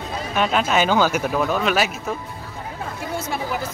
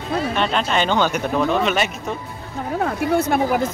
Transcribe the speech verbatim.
Ada ada, no, masih terdono, lagi tuh. Nah, mana? Tidur sama bawa